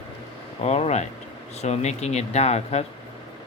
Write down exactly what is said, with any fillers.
Alright, so making it darker